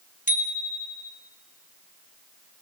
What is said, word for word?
(no speech)